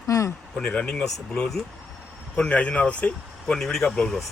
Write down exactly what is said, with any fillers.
కొన్ని రన్నింగ్ వస్తాయి బ్లౌజు, కొన్ని ఐదున్నర వస్తాయి, కొన్ని విడిగా బ్లౌజ్ వస్తాయి.